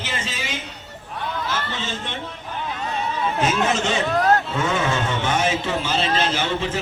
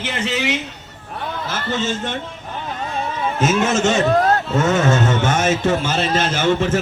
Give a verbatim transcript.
આખું જસદણ હિંગળગઢ. ઓહો ભાઈ, તો મારે ત્યાં જવું પડશે.